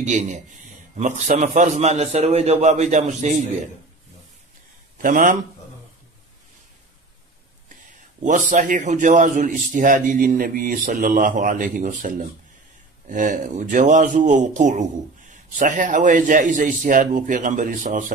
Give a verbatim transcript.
ديني ما قسم فرض ما لسروي دو بابي دا مجتهد به تمام. والصحيح جواز الاجتهاد للنبي صلى الله عليه وسلم جواز ووقوعه صحيح أو جائز اجتهاد بو پیغمبر صلى الله عليه وسلم